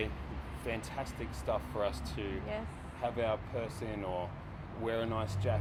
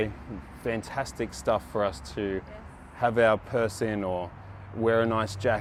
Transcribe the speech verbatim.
Fantastic stuff for us to yes. have our purse in or wear a nice jacket.